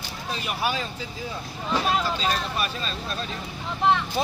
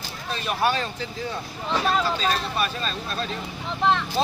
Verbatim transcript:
여기 하가 형 샌드. 갑자기 내가 파 생각해 볼까 봐요.